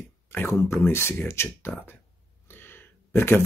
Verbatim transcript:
ai compromessi che accettate. Perché a